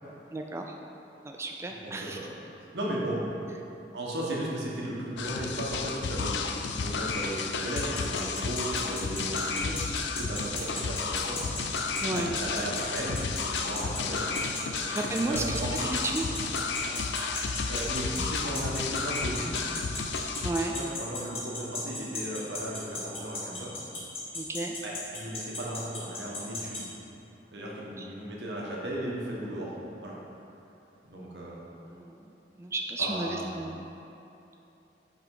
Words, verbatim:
D'accord. Ah bah, super. Donc heu, voilà. Non mais bon, en soi, c'est juste que c'était le plus grand espace, en fait, que j'avais vu de mon collège. C'était un gros, on avait des murs bleus, toute la nature qui passait autour. Ouais. Heu, pareil, effectivement, super joli. Rappelle-moi ce Heu, que c'est que ensuite l'étude? heu, le lycée standard régional de Lille. Ouais. Heu, bah, moi, comme prof de français, j'étais, heu, pas mal avec attention à Campus. OK. Bah, ils nous laissaient pas dans la cour, on allait en études. C'est-à-dire qu'ils nous mettaient dans la chapelle et vous faites-le dehors, voilà. Donc heu, Non, je sais pas si on avait ça, nous. pas